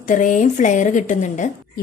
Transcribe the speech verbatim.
ഇത്രയും ഫ്ലെയർ കിട്ടുന്നുണ്ട്.